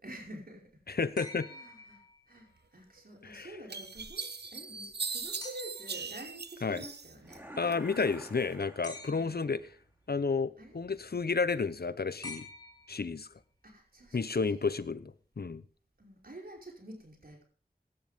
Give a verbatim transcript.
そうだ、そういえばトム、え、トム・クルーズ来日してはい。ましたよね。ああ、みたいですね。なんか、プロモーションで、あの、あれ、今月封切られるんですよ。新しいシリーズが。あ、そうそうそう。ミッションインポッシブルの。うん。うん、あれはちょっと見てみたい